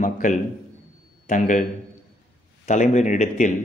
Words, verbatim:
மக்கள் தங்கள் தலைமுறையினரிடத்தில்